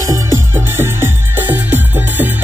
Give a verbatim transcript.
(no speech)